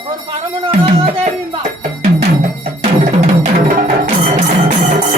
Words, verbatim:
ஒரு பரமனோட தேவியும்பா